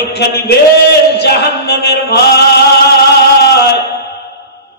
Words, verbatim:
পরীক্ষা নিবেন জাহান্নামের ভয়।